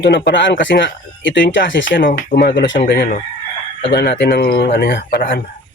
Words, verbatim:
ito na paraan kasi nga ito yung chassis yan, oh. Gumagalaw siyang ganyan, oh. Tagalan natin ng ano niya, paraan.